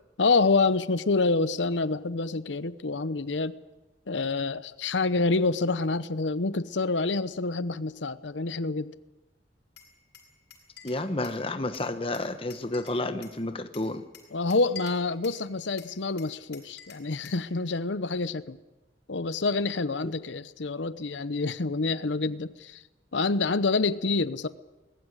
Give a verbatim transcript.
اه هو مش مشهور ايوه، بس انا بحب مثلا كايروكي وعمرو دياب. أه حاجه غريبه بصراحه، انا عارفه ممكن تستغرب عليها، بس انا بحب احمد سعد، اغانيه حلوه جدا. يا عم احمد سعد ده تحسه كده طالع من فيلم كرتون. هو ما بص، احمد سعد تسمع له ما تشوفوش يعني. احنا مش هنعمل له حاجه شكله. هو بس هو اغاني حلوه، عندك اختياراتي يعني. اغنيه حلوه جدا. وعنده عنده اغاني كتير بصراحه.